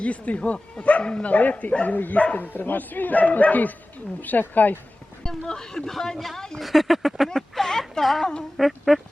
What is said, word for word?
Їсти його, от налити і його їсти, не тримати. Такий вже кайф. Доганяє, не тата.